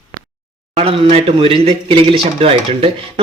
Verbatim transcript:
നന്നായിട്ട് മുരിഞ്ഞ കിലുകില് ശബ്ദമായിട്ടുണ്ട്.